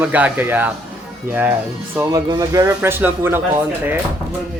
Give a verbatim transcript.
magagayak. Yan. So mag magre-refresh lang po ng konti.